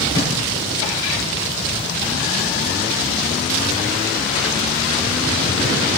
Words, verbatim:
(no speech)